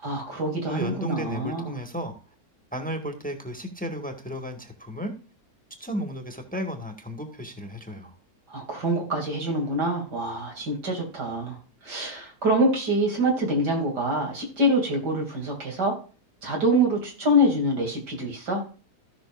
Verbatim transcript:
아 그러기도 또 연동된 앱을 하는구나. 통해서 장을 볼 때 그 식재료가 들어간 제품을 추천 목록에서 빼거나 경고 표시를 해 줘요. 아 그런 것까지 해 주는구나. 와 진짜 좋다. 그럼 혹시 스마트 냉장고가 식재료 재고를 분석해서 자동으로 추천해 주는 레시피도 있어?